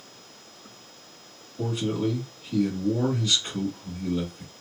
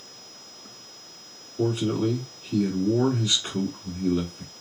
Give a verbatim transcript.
Fortunately, he had worn his coat when he left the